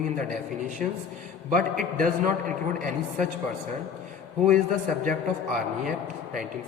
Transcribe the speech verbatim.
in the definitions, but it does not include any such person who is the subject of Army Act nineteen